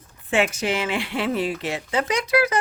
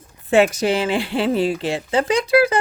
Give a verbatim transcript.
section and you get the pictures of